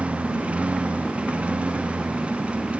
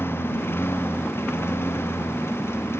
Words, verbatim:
(no speech)